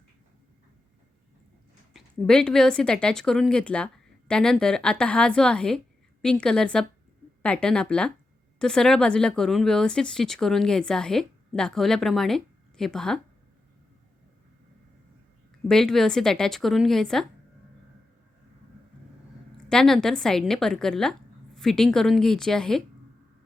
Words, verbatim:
Belt व्यवस्थित attach करून घेतला. त्यानंतर आता हा जो आहे पिंक कलरचा पॅटर्न आपला तो सरळ बाजूला करून व्यवस्थित स्टिच करून घ्यायचा आहे दाखवल्याप्रमाणे. हे पहा, बेल्ट व्यवस्थित अटॅच करून घ्यायचा. त्यानंतर साईडने पर्करला फिटिंग करून घ्यायची आहे.